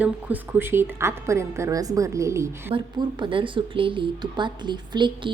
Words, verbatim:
एकदम खुसखुशीत, आतपर्यंत रस भरलेली, भरपूर पदर सुटलेली, तुपातली फ्लेकी